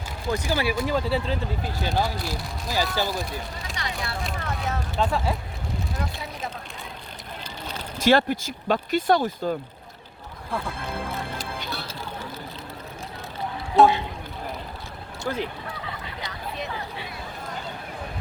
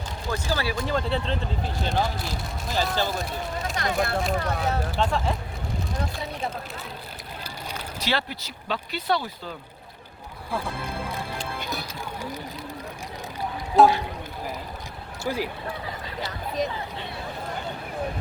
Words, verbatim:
Oh, siccome ogni volta dentro dentro è difficile, no? Quindi noi alziamo così. Casa, eh? La nostra amica fa così. 지 앞에 치, 막 키스하고 있어. Così. Grazie.